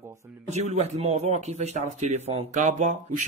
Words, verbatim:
نجيو لواحد الموضوع كيفاش تعرف تليفون كابا.